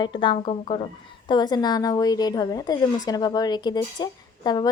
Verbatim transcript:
একটু দাম কম করো। তো বলছে না না ওই রেট হবে না। তো এই যে মুস্কানের পাপাও রেখে দিচ্ছে। তারপর